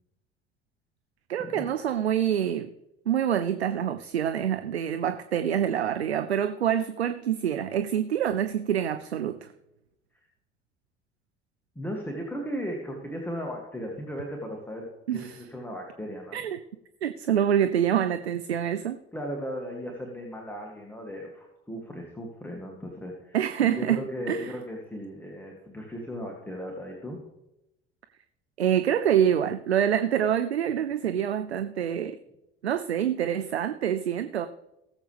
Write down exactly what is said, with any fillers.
Creo que no son muy, muy bonitas las opciones de bacterias de la barriga, pero ¿cuál, cuál quisiera? ¿Existir o no existir en absoluto? No sé, yo creo que escogería ser una bacteria, simplemente para saber qué se siente ser una bacteria, ¿no? Solo porque te llama la atención eso. Claro, claro, de ahí hacerle mal a alguien, ¿no? De uf, sufre, sufre, ¿no? Entonces, yo creo que, yo creo que sí, eh, prefiero ser una bacteria, la verdad. ¿Y tú? Eh, creo que yo igual. Lo de la enterobacteria creo que sería bastante, no sé, interesante, siento.